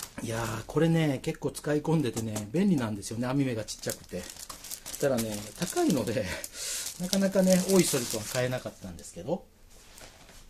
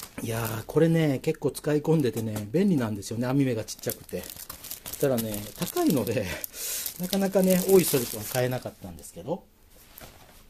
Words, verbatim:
いやー、これね、結構使い込んでてね、便利なんですよね、網目がちっちゃくて。ただね、高いので、なかなかね、大いそれとは買えなかったんですけど、